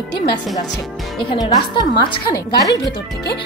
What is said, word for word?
একটি মেসেজ আছে। এখানে রাস্তার মাঝখানে গাড়ির ভেতর থেকে